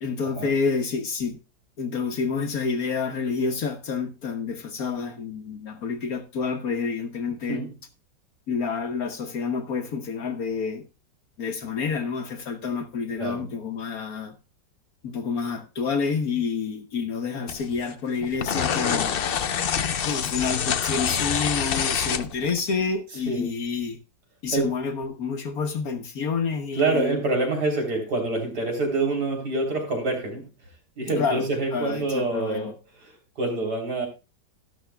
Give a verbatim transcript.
Oo. Entonces, si si introducimos esas ideas religiosas tan tan desfasadas en la política actual, pues evidentemente Mm. la la sociedad no puede funcionar de de esa manera, ¿no? Hace falta unas políticas un Claro. poco más un poco más actuales y y no dejarse guiar por la iglesia por por al final cuestión su sus intereses Sí. y y se El mueve mu mucho por subvenciones Claro, el y problema es ese, que cuando los intereses de unos y otros convergen, y Claro, entonces es claro, ahí está el problema. cuando cuando van a